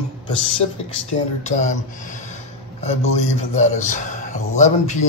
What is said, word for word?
Pacific Standard Time. I believe that is eleven p m